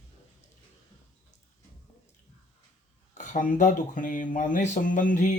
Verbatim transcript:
खांदा दुखणे, मानेसंबंधी